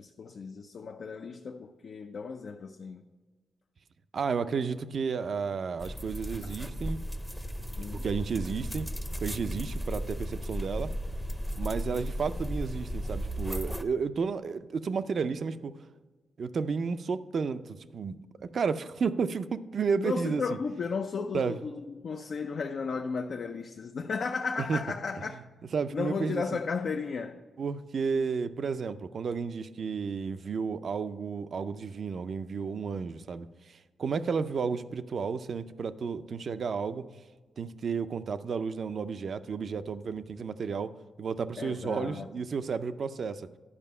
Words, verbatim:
Como você diz, eu sou materialista porque dá um exemplo assim. Ah, eu acredito que ah, as coisas existem, porque a gente existe, porque a gente existe para ter a percepção dela, mas elas de fato também existem, sabe? Tipo, eu, eu, tô, na- eu sou materialista, mas tipo, eu também não sou tanto, tipo, cara, eu fico, eu fico meio Não se perdido assim, preocupe, eu não sou do, sabe? do Conselho Regional de Materialistas. Sabe, fico Não meio vou perdido tirar sua assim. carteirinha. Porque, por exemplo, quando alguém diz que viu algo, algo divino, alguém viu um anjo, sabe? Como é que ela viu algo espiritual, sendo que para tu, tu enxergar algo, tem que ter o contato da luz no, no objeto, e o objeto, obviamente, tem que ser material, e voltar para os seus olhos, e o Exato. seu cérebro processa.